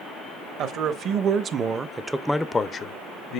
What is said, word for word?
After a few words more, I took my departure.